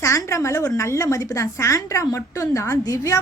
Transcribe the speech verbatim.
Sandra மேலே ஒரு நல்ல மதிப்பு தான். சாண்ட்ரா மட்டும்தான் திவ்யா